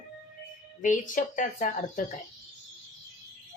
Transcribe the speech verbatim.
वेद शब्दाचा अर्थ काय?